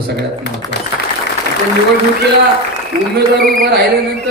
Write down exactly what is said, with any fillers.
सगळ्यात महत्त्वाचं. निवडणुकीला उमेदवार उभं राहिल्यानंतर